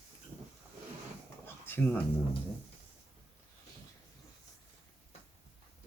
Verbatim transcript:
확 티는 안 나는데.